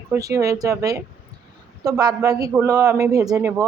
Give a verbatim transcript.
খুশি হয়ে যাবে। তো বাদ বাকিগুলো আমি ভেজে নেব।